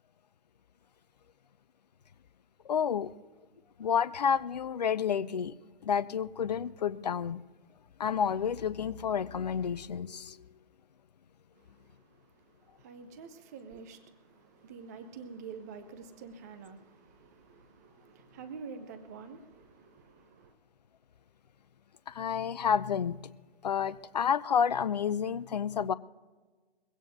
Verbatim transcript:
Oh, what have you read lately that you couldn't put down? I'm always looking for recommendations. I just finished The Nightingale by Kristen Hanna. Have you read that one? I haven't, but I've heard amazing things about.